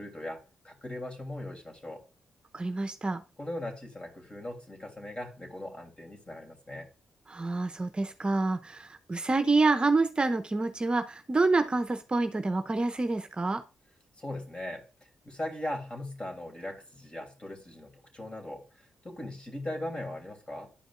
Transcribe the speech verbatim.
ルートや隠れ場所も用意しましょう。わかりました。このような小さな工夫の積み重ねが猫の安定につながりますね。ああ、そうですか。うさぎやハムスターの気持ちはどんな観察ポイントでわかりやすいですか？そうですね。うさぎやハムスターのリラックス時やストレス時の特徴など、特に知りたい場面はありますか？